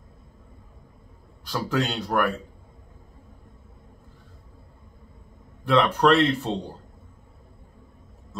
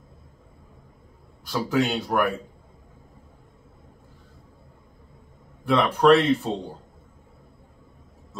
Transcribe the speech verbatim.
some things right that I prayed for.